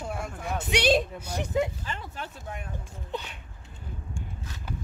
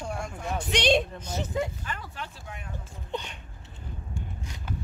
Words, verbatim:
See? She said, I don't talk to Brian.